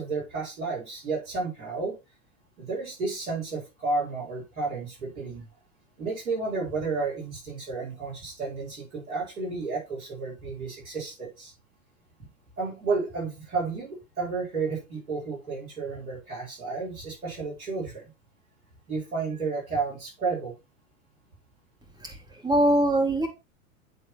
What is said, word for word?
of their past lives, yet somehow there's this sense of karma or patterns repeating. It makes me wonder whether our instincts or unconscious tendency could actually be echoes of our previous existence. Um, well, have, have you ever heard of people who claim to remember past lives, especially children? Do you find their accounts credible? Well, yeah,